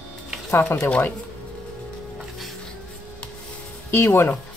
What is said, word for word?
Está bastante guay. Y bueno,